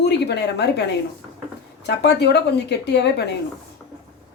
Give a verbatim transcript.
பூரிக்கு பிணையிற மாதிரி பிணையணும். சப்பாத்தியோட கொஞ்சம் கெட்டியாகவே பிணையணும்.